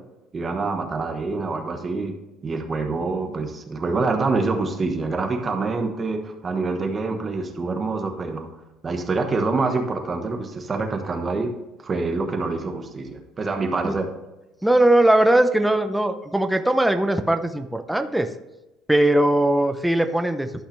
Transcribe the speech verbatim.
iban a matar a Adriana o algo así. Y el juego, pues, el juego la verdad no hizo justicia. Gráficamente, a nivel de gameplay, estuvo hermoso, pero la historia, que es lo más importante, lo que usted está recalcando ahí, fue lo que no le hizo justicia. Pues a mi parecer. No, no, no, la verdad es que no, no, como que toman algunas partes importantes, pero sí le ponen de su